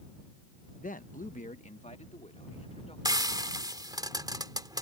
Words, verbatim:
Then Bluebeard invited the widow and her daughter.